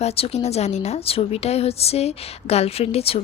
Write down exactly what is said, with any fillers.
পাচ্ছ কিনা জানি না, ছবিটাই হচ্ছে গার্লফ্রেন্ডের ছবি।